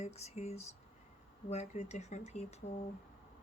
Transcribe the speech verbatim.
Who's worked with different people